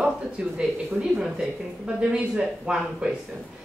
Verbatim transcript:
to the equilibrium technique, but there is uh, one question.